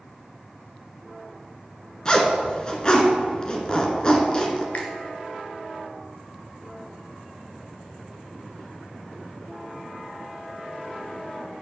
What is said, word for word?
(no speech)